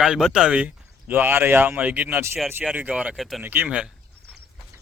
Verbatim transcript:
કાલ બતાવી જો આ રહ્યા અમારી ગિરનાર ચાર ચાર વીઘા વાળા ખેતર ને કેમ હે